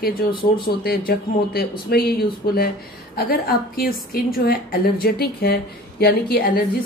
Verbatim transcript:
के जो सोर्स होते हैं, जख्म होते हैं, उसमें ये यूजफुल है। अगर आपकी स्किन जो है एलर्जेटिक है, यानी कि एलर्जी